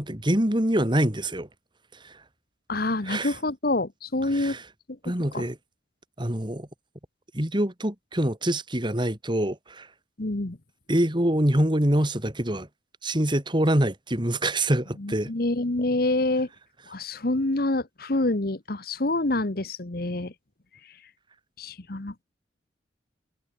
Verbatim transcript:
って原文にはないんですよ。ああ、なるほど。そういう、そういうことか。なので、あの、医療特許の知識がないと、うん。英語を日本語に直しただけでは申請通らないっていう難しさがあって、ええ、あ、そんな風に、あ、そうなんですね。知らなかった。